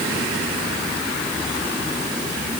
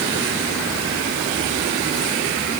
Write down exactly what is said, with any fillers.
(no speech)